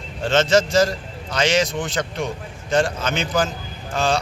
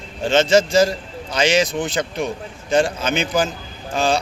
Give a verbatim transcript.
रजत जर आय A S होऊ शकतो तर आम्ही पण